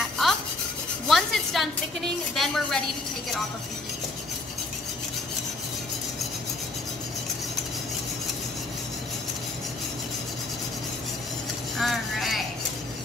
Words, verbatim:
that up. Once it's done thickening, then we're ready to take it off of the heat. All right.